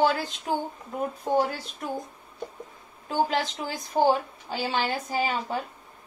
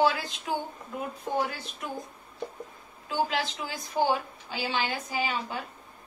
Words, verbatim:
four is to, root four is to, two plus two is four, और ये minus है यहाँ पर,